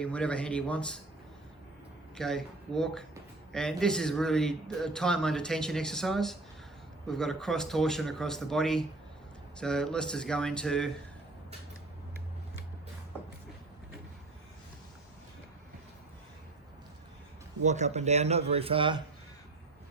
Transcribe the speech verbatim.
in whatever hand he wants. Okay, walk. And this is really a time under tension exercise. We've got a cross torsion across the body. So let's just go into walk up and down, not very far.